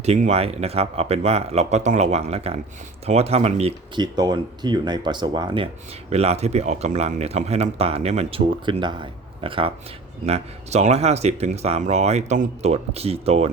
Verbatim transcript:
ทิ้งไว้นะครับเอาเป็นว่าเราก็ต้องระวังแล้วกันเพราะว่าถ้ามันมีคีโตนที่อยู่ในปัสสาวะเนี่ยเวลาที่ไปออกกำลังเนี่ยทำให้น้ำตาลเนี่ยมันชูดขึ้นได้นะครับนะสองร้อยห้าสิบถึงสามร้อยต้องตรวจคีโตน